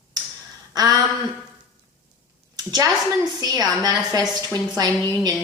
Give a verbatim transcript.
Um, Jasmine Sear, Manifest Twin Flame Union.